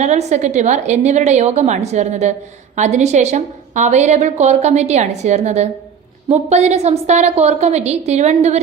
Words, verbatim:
General സെക്രട്ടറിമാർ എന്നിവരുടെ യോഗമാണ് ചേർന്നത്. അതിനുശേഷം അവൈലബിൾ കോർ കമ്മിറ്റിയാണ് ചേർന്നത്. മുപ്പതിന് സംസ്ഥാന കോർ കമ്മിറ്റി തിരുവനന്തപുരം